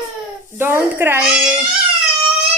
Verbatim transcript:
Don't cry.